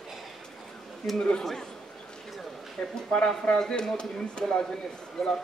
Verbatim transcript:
une ressource. Et pour paraphraser notre ministre de la Jeunesse, de la